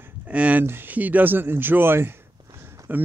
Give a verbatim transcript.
and he doesn't enjoy